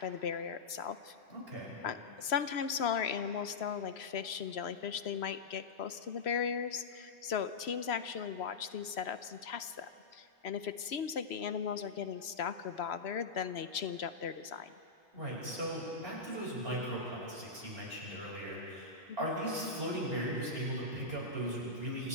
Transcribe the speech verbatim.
by the barrier itself. Okay. Uh, sometimes smaller animals, though, like fish and jellyfish, they might get close to the barriers. So teams actually watch these setups and test them. And if it seems like the animals are getting stuck or bothered, then they change up their design. Right. So back to those microplastics you mentioned earlier. Are these floating barriers able to pick up those really